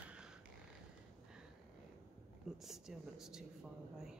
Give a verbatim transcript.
It still looks too far away.